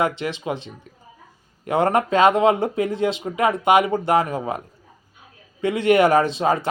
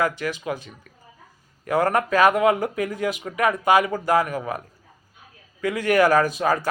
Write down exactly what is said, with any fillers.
కాదు చేసుకోవాల్సింది. ఎవరైనా పేదవాళ్ళు పెళ్లి చేసుకుంటే ఆడికి తాలిబొట్టు దానం ఇవ్వాలి, పెళ్లి చేయాలి. ఆడి ఆడి